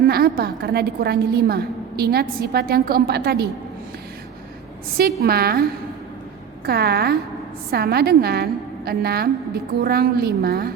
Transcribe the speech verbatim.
Karena apa? Karena dikurangi lima. Ingat sifat yang keempat tadi. Sigma K sama dengan enam dikurang lima